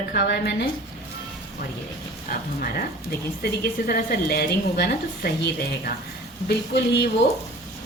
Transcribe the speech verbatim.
रखा हुआ है मैंने। और ये देखिए अब हमारा देखिए इस तरीके से ज़रा सा लेयरिंग होगा ना तो सही रहेगा, बिल्कुल ही वो